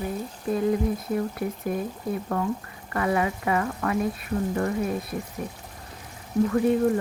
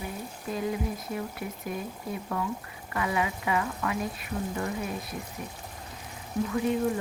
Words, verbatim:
তেল ভেসে উঠেছে এবং কালারটা অনেক সুন্দর হয়ে এসেছে। ভুঁড়িগুলো